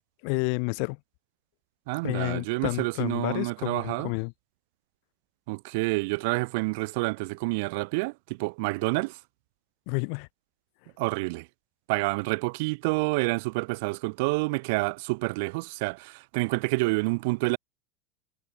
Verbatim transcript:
Eh, mesero, Anda, en yo de mesero tanto si en no, no bares he como en trabajado. comida. Ok, yo trabajé fue en restaurantes de comida rápida, tipo McDonald's. Uy, Horrible. Pagaban re poquito, eran súper pesados con todo, me quedaba súper lejos. O sea, ten en cuenta que yo vivo en un punto de la